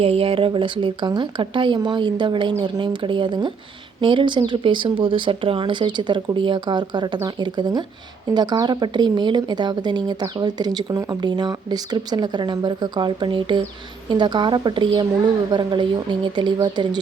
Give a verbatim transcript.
ஐயாயிரம் ரூபா விலை சொல்லியிருக்காங்க. கட்டாயமாக இந்த விலை நிர்ணயம் கிடையாதுங்க. நேரில் சென்று பேசும்போது சற்று அனுசரித்து தரக்கூடிய கார் கார்ட்டை தான் இருக்குதுங்க. இந்த காரை பற்றி மேலும் ஏதாவது நீங்கள் தகவல் தெரிஞ்சுக்கணும் அப்படின்னா டிஸ்கிரிப்ஷனில் இருக்கிற நம்பருக்கு கால் பண்ணிவிட்டு இந்த காரை பற்றிய முழு விவரங்களையும் நீங்கள் தெளிவாக தெரிஞ்சு